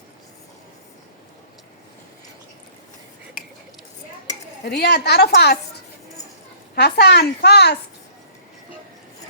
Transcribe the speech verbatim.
রিয়াদ আরো fast, Hasan fast.